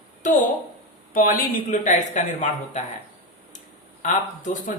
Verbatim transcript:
तो पॉलीन्यूक्लियोटाइड्स का निर्माण होता है। आप दोस्तों